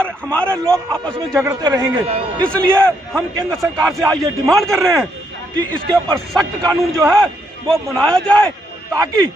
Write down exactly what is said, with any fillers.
हमारे लोग आपस में झगड़ते रहेंगे। इसलिए हम केंद्र सरकार से आज ये डिमांड कर रहे हैं कि इसके ऊपर सख्त कानून जो है वो बनाया जाए ताकि